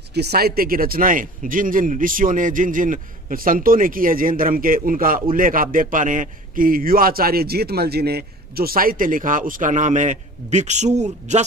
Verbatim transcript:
की साहित्य की रचनाएं, जिन जिन ऋषियों ने, जिन जिन संतों ने की है जैन धर्म के, उनका उल्लेख आप देख पा रहे हैं कि युवाचार्य जीतमल जी ने जो साहित्य लिखा उसका नाम है भिक्षु जस